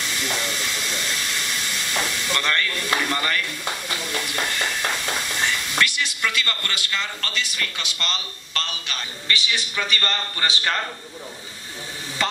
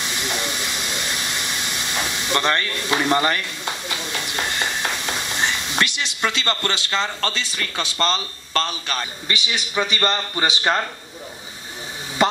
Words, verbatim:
बधाई पूर्णिमालाई। विशेष प्रतिभा पुरस्कार अदिश्री कस्पाल बाल गायक। विशेष प्रतिभा पुरस्कार